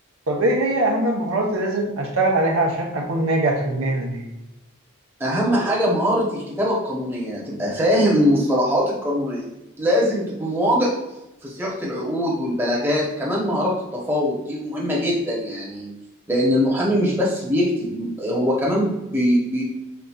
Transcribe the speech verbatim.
طب ايه هي اهم المهارات اللي لازم اشتغل عليها عشان اكون ناجح في المهنة دي؟ اهم حاجه مهاره الكتابه القانونيه، تبقى فاهم المصطلحات القانونيه. لازم تكون واضح في صياغه العقود والبلاغات. كمان مهارات التفاوض دي مهمه جدا يعني، لان المحامي مش بس بيكتب، هو كمان بي بي